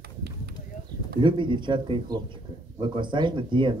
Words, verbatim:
Любі дівчатка і хлопчики, виквасайте ді ен